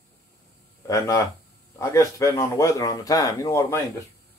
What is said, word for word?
And uh, I guess depending on the weather and on the time, you know what I mean, just